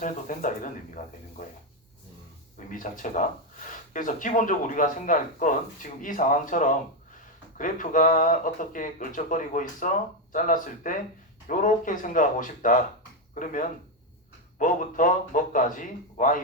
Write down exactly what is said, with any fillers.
해도 된다 이런 의미가 되는 거예요. 음. 의미 자체가. 그래서 기본적으로 우리가 생각할 건 지금 이 상황처럼 그래프가 어떻게 끌적거리고 있어? 잘랐을 때 요렇게 생각하고 싶다. 그러면 뭐부터 뭐까지 y